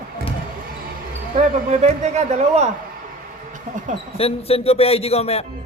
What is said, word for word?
Pre, pag may bente ka, dalawa. Send, send ko pa I D ko mamaya.